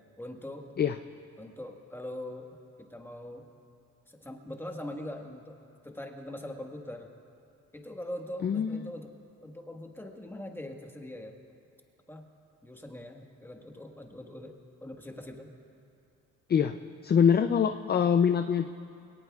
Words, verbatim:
Untuk iya. Untuk kalau kita mau kebetulan sama juga untuk tertarik tentang masalah komputer. Itu kalau untuk hmm. untuk, untuk untuk komputer itu di mana aja yang tersedia ya? Apa jurusannya ya? Untuk, untuk, untuk, untuk universitas itu? Iya, sebenarnya kalau uh, minatnya